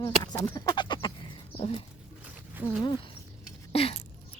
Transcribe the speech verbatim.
หักซ้ำ